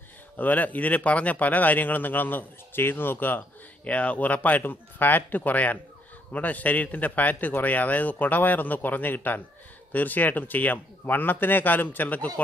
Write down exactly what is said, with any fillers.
അതുപോലെ ഇതിൽ പറഞ്ഞ പല കാര്യങ്ങളും നിങ്ങളൊന്ന് ചെയ്തു നോക്കുക. ഉറപ്പായിട്ടും ഫാറ്റ് കുറയാൻ, നമ്മുടെ ശരീരത്തിൻ്റെ ഫാറ്റ് കുറയുക, അതായത് കുടവയറൊന്ന് കുറഞ്ഞു കിട്ടാൻ തീർച്ചയായിട്ടും ചെയ്യാം. വണ്ണത്തിനേക്കാളും ചിലർക്ക്